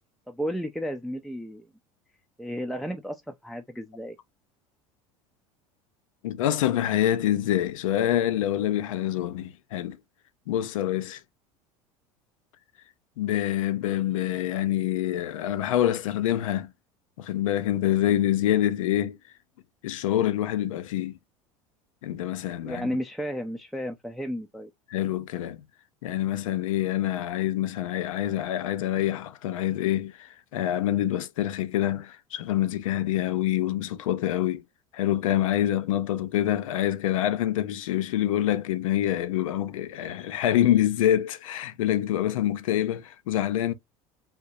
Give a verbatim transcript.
طب قول لي كده يا زميلي، إيه الأغاني بتأثر في حياتك إزاي؟ بتأثر في حياتي ازاي؟ سؤال لولبي حلزوني حلو. بص يا ريس، ب... ب... ب... يعني انا بحاول استخدمها. واخد بالك انت ازاي؟ لزيادة ايه؟ الشعور اللي الواحد بيبقى فيه. انت مثلا يعني عايز- مش فاهم مش فاهم فهمني طيب. حلو الكلام. يعني مثلا ايه، انا عايز مثلا عاي- عايز عايز اريح اكتر، عايز ايه؟ آه، امدد واسترخي كده، شغل مزيكا هاديه قوي وبصوت واطي قوي. حلو الكلام. عايز اتنطط وكده، عايز كده. عارف انت مش مش في اللي بيقول لك ان هي بيبقى مك... الحريم بالذات يقول لك بتبقى مثلا مكتئبه وزعلان،